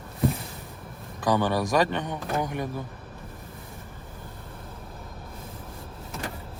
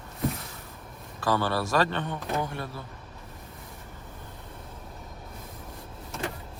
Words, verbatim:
Камера заднього огляду.